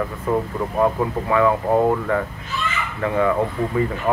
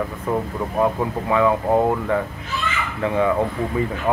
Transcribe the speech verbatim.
សូមគោរពអរគុណពុកម៉ែបងប្អូនដែលនឹងអ៊ំពូមីទាំងអស់